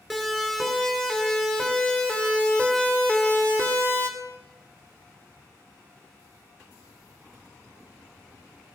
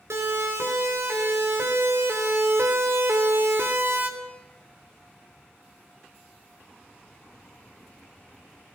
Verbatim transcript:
(no speech)